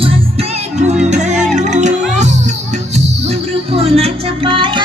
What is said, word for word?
मस्ते घुंगरू घुंगरू कोणाच्या पाया